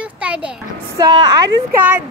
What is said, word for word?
So I just got